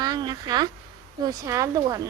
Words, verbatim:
บ้างนะคะดูช้าหลวม